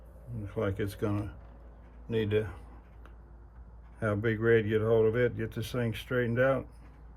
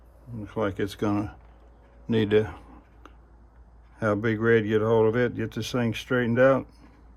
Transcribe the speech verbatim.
Looks like it's gonna need to have Big Red get a hold of it, get this thing straightened out.